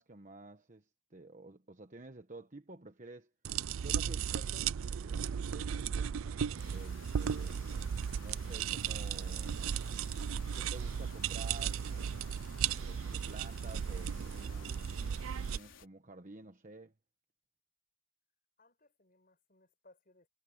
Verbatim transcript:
que más, este, o, o sea, tienes de todo tipo, prefieres, yo no soy experto, este, no sé, como, ¿qué te gusta comprar? Este, plantas, o tienes como jardín, no sé. Antes tenía más un espacio de